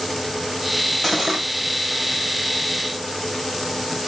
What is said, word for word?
(no speech)